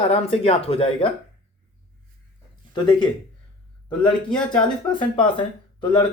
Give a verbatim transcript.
आराम से ज्ञात हो जाएगा। तो देखिए, तो लड़कियां चालीस परसेंट पास हैं, तो लड़के